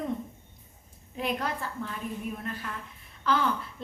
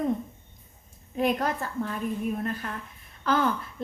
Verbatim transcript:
เรย์ก็จะมารีวิวนะคะอ๋อ